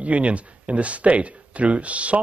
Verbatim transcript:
unions in the state through soft